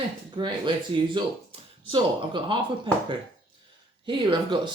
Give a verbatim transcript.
It's a great way to use up. So I've got half a pepper. Here I've got